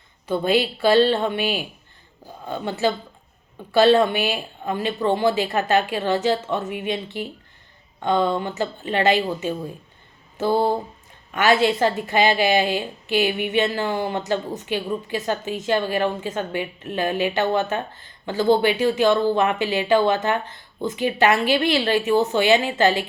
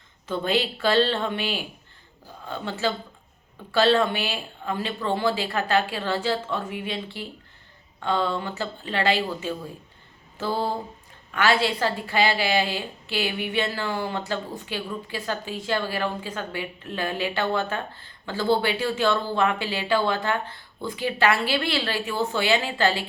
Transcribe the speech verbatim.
तो भाई कल हमें आ, मतलब कल हमें हमने प्रोमो देखा था कि रजत और विवियन की आ, मतलब लड़ाई होते हुए, तो आज ऐसा दिखाया गया है कि विवियन मतलब उसके ग्रुप के साथ ईशा वगैरह उनके साथ बैठ लेटा हुआ था, मतलब वो बैठी हुई थी और वो वहाँ पे लेटा हुआ था, उसकी टांगे भी हिल रही थी, वो सोया नहीं था, लेकिन